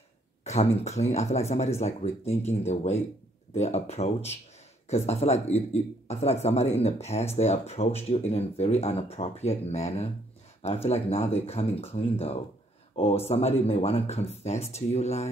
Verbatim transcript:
coming clean. I feel like somebody's like rethinking the way they approach. Because I feel like you, you, I feel like somebody in the past, they approached you in a very inappropriate manner. But I feel like now they're coming clean though. Or somebody may want to confess to you like.